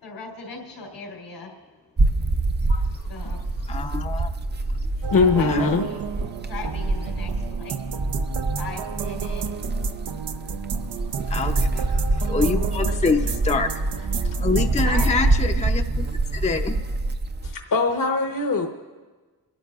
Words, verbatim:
the residential area. So mm-hmm. driving in the next like five minutes. Okay. Well, you all say start. Alika and Patrick, how you feeling today? Oh, how are you?